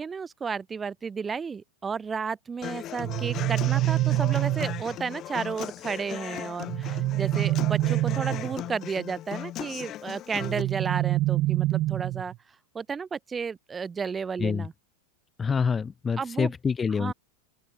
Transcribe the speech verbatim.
ये ना उसको आरती-वारती दिलाई और रात में ऐसा केक कटना था तो सब लोग ऐसे होता है ना चारों ओर खड़े हैं और जैसे बच्चों को थोड़ा दूर कर दिया जाता है ना कि अ, कैंडल जला रहे हैं तो कि मतलब थोड़ा-सा होता है ना बच्चे अ, जले-वले जी। ना। हाँ, हाँ, मतलब अब वो सेफ्टी के लिए हाँ,